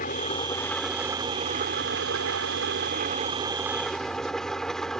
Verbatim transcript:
(no speech)